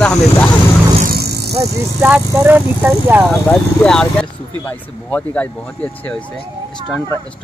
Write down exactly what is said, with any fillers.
हमेशा बस स्टार्ट करो निकल जाओ बस यार। सूफी भाई से बहुत ही गाइस बहुत ही अच्छे वैसे स्टंट